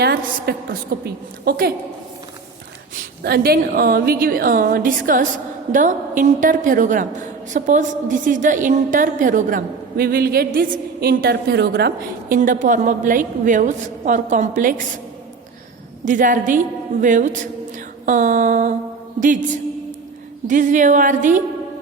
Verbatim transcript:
spectroscopy. Okay, and then uh, we give, uh, discuss the interferogram. Suppose this is the interferogram. We will get this interferogram in the form of like waves or complex. These are the waves. Uh, these these waves are the